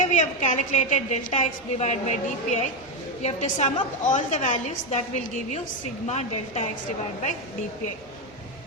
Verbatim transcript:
We have calculated delta x divided by dpi. You have to sum up all the values that will give you sigma delta x divided by dpi.